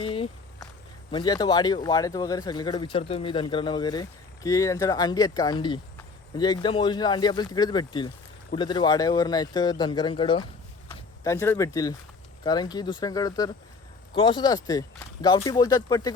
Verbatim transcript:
म्हणजे आता वाडी वाड्यात वगैरे सगळीकडे विचारतोय मी धनकरांना वगैरे की त्यांच्याकडे अंडी आहेत का, अंडी म्हणजे एकदम ओरिजिनल अंडी आपल्याला तिकडेच भेटतील, कुठल्या तरी वाड्यावर नाही तर धनकरांकडं त्यांच्याकडेच भेटतील. कारण की दुसऱ्यांकडं तर क्रॉसच असते, गावठी बोलतात पण ते